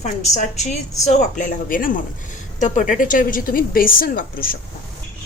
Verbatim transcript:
फणसाची चव आपल्याला हवी आहे ना म्हणून. तर बटाट्याच्या ऐवजी तुम्ही बेसन वापरू शकता.